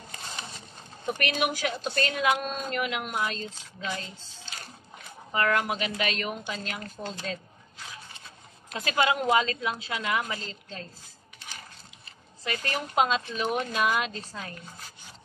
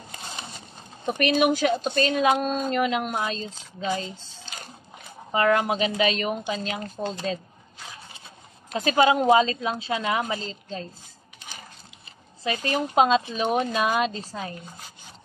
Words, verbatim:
Tupiin lang siya, tupiin lang nyo ng maayos, guys. Para maganda yung kanyang folded. Kasi parang wallet lang siya na maliit, guys. So, ito yung pangatlo na design.